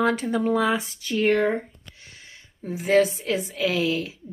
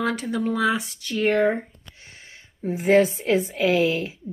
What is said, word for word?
onto them last year. This is a